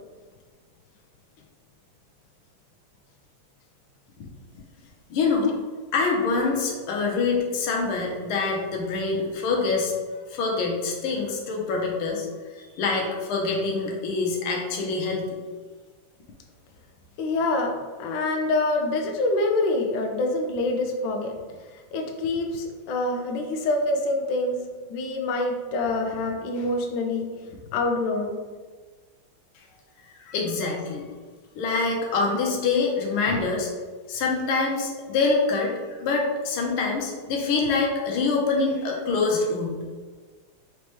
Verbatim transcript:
You know, I once uh, read somewhere that the brain forgets forgets things to protect us, like forgetting is actually healthy. Yeah, and uh, digital memory uh, doesn't let us forget. It keeps uh, resurfacing things we might uh, have emotionally outgrown. Exactly. Like on this day reminders, sometimes they'll cut, but sometimes they feel like reopening a closed wound.